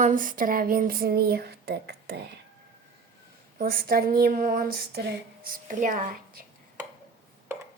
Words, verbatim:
Монстра він зміг втекти. Остальні монстри сплять.